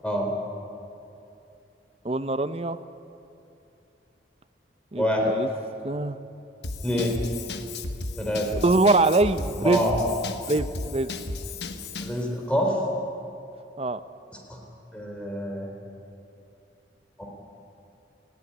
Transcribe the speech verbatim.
اه. قلنا رانيا. يبقى واحد لسه اثنين ثلاثة. اصبر علي. اه رزق رزق رزق رزق قاف. اه